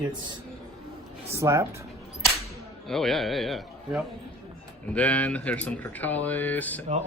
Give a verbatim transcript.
It's slapped. Oh yeah, yeah, yeah. Yep. And then there's some crotales. Oh.